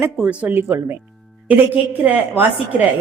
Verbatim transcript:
எனக்குள் சொல்லிக் கொள்வேன். இதை கேட்கிற வாசிக்கிற